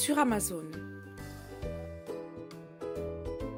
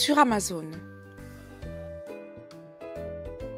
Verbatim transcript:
sur Amazon.